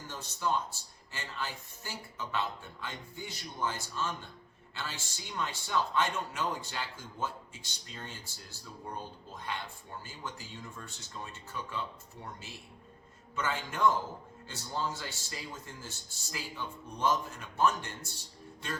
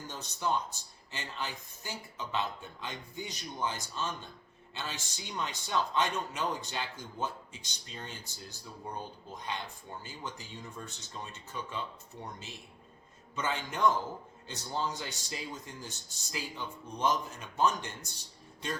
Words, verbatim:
those thoughts, and I think about them. I visualize on them, and I see myself. I don't know exactly what experiences the world will have for me, what the universe is going to cook up for me. But I know, as long as I stay within this state of love and abundance, there